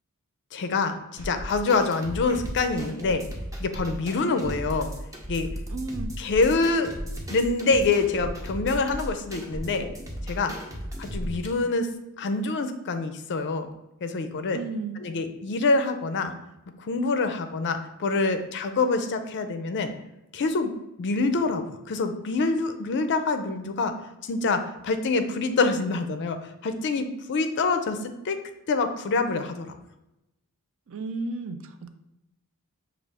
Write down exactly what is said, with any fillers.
제가 진짜 아주 아주 안 좋은 습관이 있는데 이게 바로 미루는 거예요. 이게 음. 게으른데 이게 제가 변명을 하는 걸 수도 있는데 제가 아주 미루는 안 좋은 습관이 있어요. 그래서 이거를 음. 만약에 일을 하거나 공부를 하거나 뭐를 작업을 시작해야 되면은 계속 밀더라고요. 그래서 밀두, 밀다가 밀두가 진짜 발등에 불이 떨어진다 하잖아요. 발등에 불이 떨어졌을 때 그때 막 부랴부랴 하더라고요. 음.